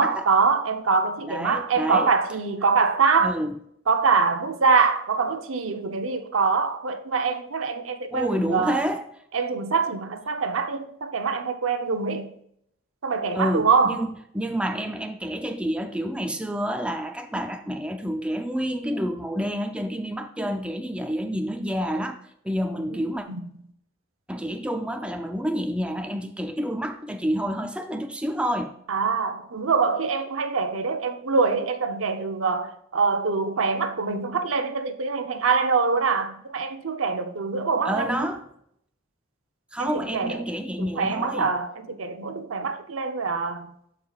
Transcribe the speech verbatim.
Dạ có, em có cái chị kiểm mắt, em đấy. Có cả chì, có cả sáp, ừ. có cả bút dạ, có cả bút chì, rồi cái gì cũng có. Nhưng mà em chắc là em em sẽ quen. Ui đúng uh, thế. Em dùng sáp chỉ mà sáp kẻ mắt đi, sáp kẻ mắt em hay quen dùng ấy. Xong rồi kẻ mắt ừ, đúng không? Nhưng nhưng mà em em kể cho chị kiểu ngày xưa là các bà các mẹ thường kẻ nguyên cái đường màu đen ở trên cái mi mắt trên, kẻ như vậy nhìn nó già lắm. Bây giờ mình kiểu mà trẻ trung á, mà là mình muốn nó nhẹ nhàng, em chỉ kẻ cái đuôi mắt cho chị thôi, hơi xích lên chút xíu thôi. À đúng rồi, khi em cũng hay kẻ cái đấy, em cũng lười ấy, em cần kẻ từ uh, từ khóe mắt của mình xong hắt lên cho tự thành thành eyeliner luôn à. Nhưng mà em chưa kẻ được từ giữa bầu mắt. Ờ nó không, em em kẻ nhẹ nhàng khóe mắt à, em chỉ kẻ được mỗi từ khóe mắt hắt lên thôi à.